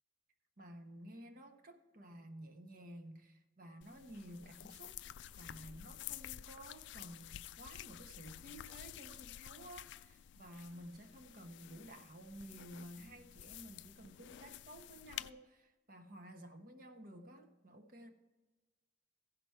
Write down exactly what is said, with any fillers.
mà nghe nó rất là nhẹ nhàng và nó nhiều cảm xúc và nó không có cần quá một cái sự khí thế trên sân khấu á. Và mình sẽ không cần vũ đạo nhiều mà hai chị em mình chỉ cần tương tác tốt với nhau và hòa giọng với nhau được á là ok.